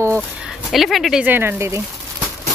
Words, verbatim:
Elephant design అండి ఇది.